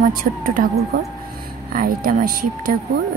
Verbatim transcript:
আমার ছোট্ট ঠাকুরঘর আর এটা আমার শিব ঠাকুর।